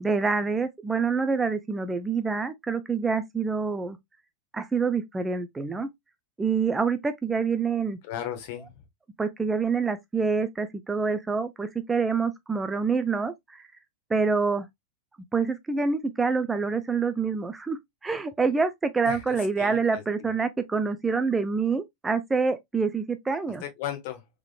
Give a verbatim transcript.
de edades, bueno, no de edades, sino de vida, creo que ya ha sido ha sido diferente, ¿no? Y ahorita que ya vienen, Claro, sí. pues, que ya vienen las fiestas y todo eso, pues sí queremos como reunirnos, pero, pues, es que ya ni siquiera los valores son los mismos. Ellos se quedaron con la idea de Sí, la así. persona que conocieron de mí hace diecisiete años. ¿Hace cuánto?